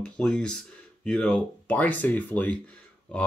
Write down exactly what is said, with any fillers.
Please, you know, buy safely.